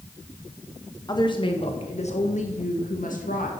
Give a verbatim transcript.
Others may look, it is only you who must rise.